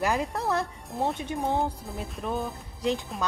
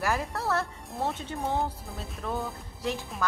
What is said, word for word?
lugar e tá lá um monte de monstro no metrô, gente com